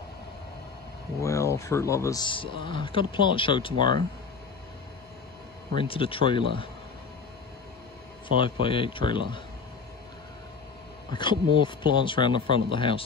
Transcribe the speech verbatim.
Well, fruit lovers, uh, I've got a plant show tomorrow. Rented a trailer, five by eight trailer. I got more plants around the front of the house